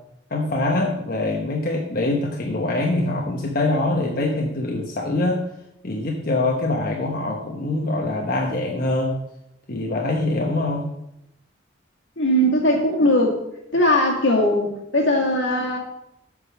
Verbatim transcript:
khám phá về mấy cái để thực hiện đồ án thì họ cũng sẽ tới đó để lấy thêm tư liệu lịch sử á, thì giúp cho cái bài của họ cũng, gọi là, đa dạng hơn. Thì bạn thấy vậy đúng không? Ừ, tôi thấy cũng được. Tức là kiểu bây giờ